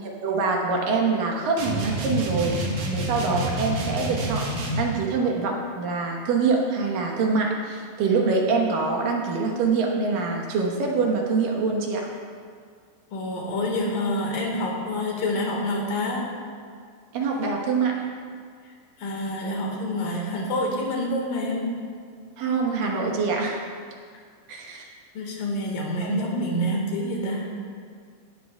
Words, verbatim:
Hiệp đầu vào của bọn em là khớp ngành marketing rồi, sau đó bọn em sẽ lựa chọn đăng ký theo nguyện vọng là thương hiệu hay là thương mại. Thì lúc đấy em có đăng ký là thương hiệu nên là trường xếp luôn vào thương hiệu luôn chị ạ. Ồ, ủa vậy mà em học uh, trường đại học nào ta? Em học đại học thương mại. À, đại học thương mại thành phố Hồ Chí Minh luôn mà em? Không, Hà Nội chị ạ. Sao nghe giọng em giống miền Nam chứ vậy ta?